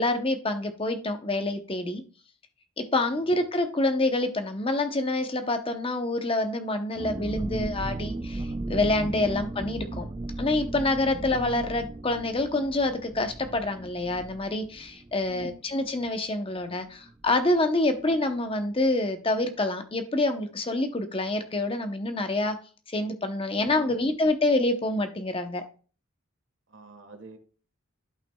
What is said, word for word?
எல்லாருமே இப்ப அங்க போயிட்டோம் வேலை தேடி. இப்ப அங்க இருக்கிற குழந்தைகள் இப்ப நம்மலாம் சின்ன வயசுல பார்த்தோம்னா, ஊர்ல வந்து மண்ணுல விழுந்து, ஆடி, விளையாண்டு எல்லாம் பண்ணியிருக்கோம். ஆனா, இப்ப நகரத்துல வளர்ற குழந்தைகள் கொஞ்சம் அதுக்கு கஷ்டப்படுறாங்க இல்லையா? இந்த மாரி அ சின்ன சின்ன விஷயங்களோட. அது வந்து எப்படி நம்ம வந்து தவிர்க்கலாம்? எப்படி அவங்களுக்கு சொல்லிக் குடுக்கலாம்? இயற்கையோட நம்ம இன்னும் நெறையா சேர்ந்து பண்ணணும். ஏன்னா, அவங்க வீட்ட விட்டே வெளிய போ மாட்டேங்கிறாங்க. ஆ அது